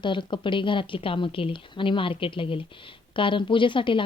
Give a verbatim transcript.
तर कपडे घरातली कामं केली आणि मार्केटला गेले, कारण पूजेसाठी लाग